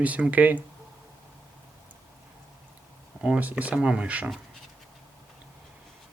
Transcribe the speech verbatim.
вісім кей. Ось і сама миша.